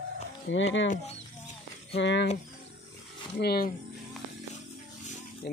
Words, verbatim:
Hmm. Hmm. Hmm.